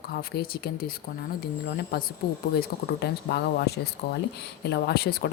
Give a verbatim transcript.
Half KG chicken తీసుకున్నాను. దీనిలోనే పసుపు ఉప్పు వేసుకొని ఒక టూ టైమ్స్ బాగా వాష్ చేసుకోవాలి. ఇలా వాష్ చేసుకోవడం